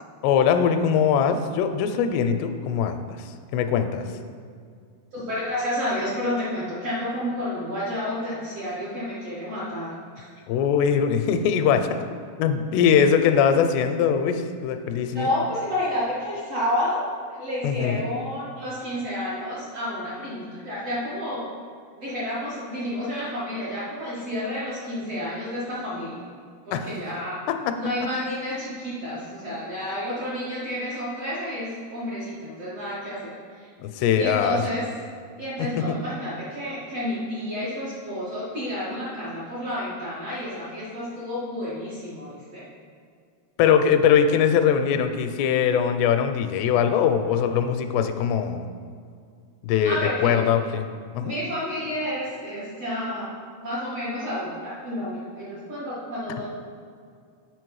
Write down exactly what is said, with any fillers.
Hola Juli, ¿cómo vas? Yo, yo estoy bien, ¿y tú? ¿Cómo andas? ¿Qué me cuentas? Súper, gracias a Dios, pero te cuento que ando como con un guayabo terciario que me quiere matar. Uy, uy, igual ya. ¿Y eso que andabas haciendo? Uy, la No, felici. pues imagínate que el sábado le Ujú. hicieron los quince años a una primita, ya, ya como dijéramos, dijimos en la familia, ya como el cierre de los quince años de esta familia, porque ya no hay más niñas chiquitas, o sea, ya el otro niño tiene, son trece y es hombrecito, entonces nada que hacer. Sí, Y ah. entonces, y entonces no, imagínate que, que mi tía y su esposo tiraron la casa por la ventana y esa fiesta estuvo buenísima, ¿viste? Pero, qué- pero ¿y quiénes se reunieron? ¿Qué hicieron? ¿Llevaron D J o algo? ¿O, o solo músico así como de, A de ver, yo, cuerda o qué? Ajá. mi familia es, es ya más o menos adulta y no, mira, ellos cuando, cuando son